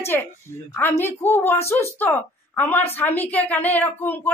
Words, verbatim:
आमी खूब असुस्थ आमार स्वामीके केन एरकम